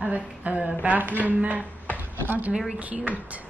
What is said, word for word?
I have a, a bathroom mat. Oh, it's very cute.